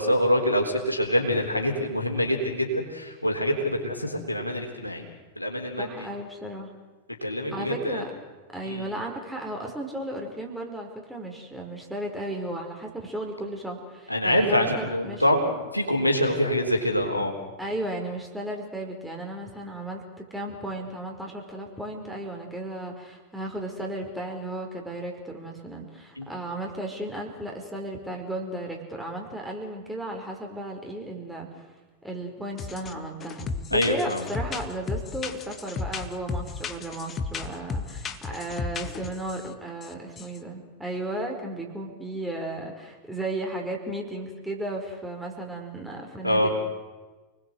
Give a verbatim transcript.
سواء راجل او ست شغال من الحاجات المهمه جدا جدا والحاجات اللي بتحسسك بالامان الاجتماعي بالامان صح المالي. ايوه بصراحة بتكلمي على في ايه؟ فكرة ايوه لا عندك حق هو اصلا شغل اوريفليم برضه على فكرة مش مش ثابت قوي هو على حسب شغلي كل شهر انا يعني عارف اللي هو مثلا عشان مش طبعا في كوميشن وفي حاجات زي كده. اه ايوه يعني مش سالري ثابت يعني انا مثلا عملت كام بوينت عملت عشرة آلاف بوينت ايوه انا كده هاخد السالري بتاعي اللي هو كدايركتور مثلا آه عملت عشرين ألف لا السالري بتاع الجولد دايركتور عملت اقل من كده على حسب بقى الايه ال- البوينتس اللي انا عملتها بس هي ايوه بصراحة لذته سفر بقى جوه مصر بره مصر بقى آه سيمينار آه اسمه ايه ده ايوه كان بيكون في آه زي حاجات ميتينجز كده في مثلا في نادي اه